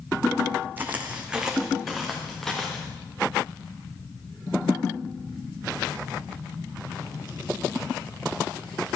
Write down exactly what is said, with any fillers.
(no speech)